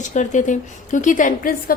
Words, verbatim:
करते थे, क्योंकि टेम्परेंस का